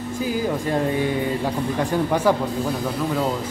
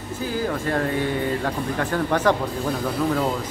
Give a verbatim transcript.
Sí, o sea, eh, la complicación pasa porque bueno, los números